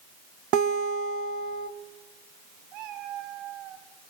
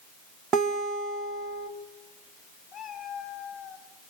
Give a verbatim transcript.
(no speech)